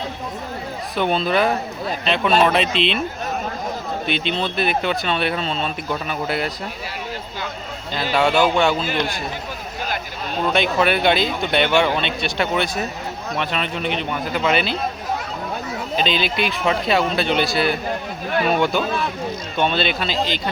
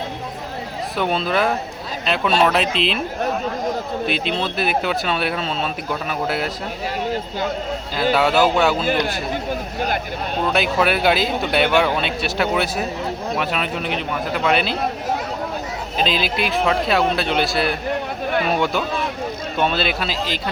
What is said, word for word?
So বন্ধুরা এখন নটায় তিন। তো ইতিমধ্যে দেখতে পাচ্ছেন আমাদের এখানে মর্মান্তিক ঘটনা ঘটে গেছে। হ্যাঁ, দাওয়া দাওয়া উপরে আগুন জ্বলছে, পুরোটাই খড়ের গাড়ি। তো ড্রাইভার অনেক চেষ্টা করেছে বাঁচানোর জন্য, কিছু বাঁচাতে পারেনি। এটা ইলেকট্রিক শর্ট খেয়ে আগুনটা জ্বলেছে সম্ভবত। তো আমাদের এখানে এইখানে